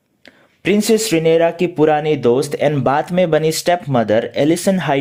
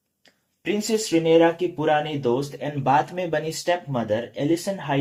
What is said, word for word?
princess रिनेरा की पुरानी दोस्त एंड बाद में बनी स्टेप मदर एलिसन हाइड